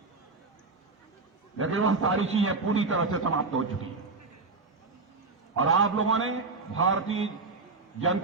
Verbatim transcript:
लेकिन वह सारी चीजें पूरी तरह से समाप्त हो चुकी हैं और आप लोगों ने भारतीय जनता